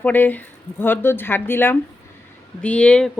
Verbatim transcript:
পরে ঘর দোর ঝাড় দিলাম, দিয়ে